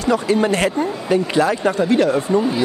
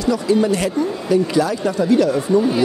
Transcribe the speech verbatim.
Noch in Manhattan, denn gleich nach der Wiedereröffnung